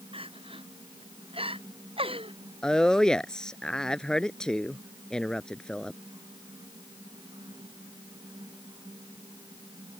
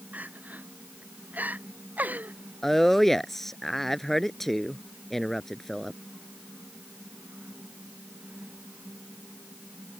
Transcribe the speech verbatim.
Oh, yes, I've heard it too, interrupted Philip.